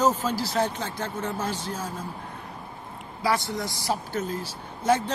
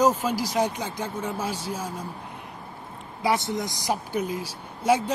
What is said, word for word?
van die site like that, or Bazianum, Bacillus subtilis, like that.